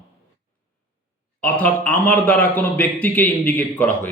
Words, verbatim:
অর্থাৎ আমার দ্বারা কোনো ব্যক্তিকে ইন্ডিকেট করা হয়েছে।